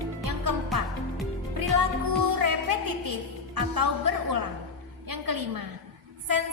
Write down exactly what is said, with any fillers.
Yang keempat, perilaku repetitif atau berulang. Yang kelima,